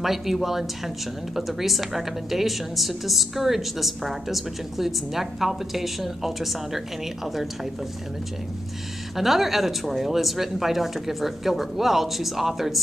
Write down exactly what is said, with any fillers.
might be well-intentioned, but the recent recommendations should discourage this practice, which includes neck palpitation, ultrasound, or any other type of imaging. Another editorial is written by Doctor Gilbert Welch, who's authored